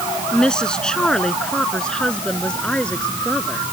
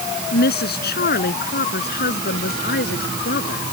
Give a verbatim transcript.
Missus Charlie Cropper's husband was Isaac's brother.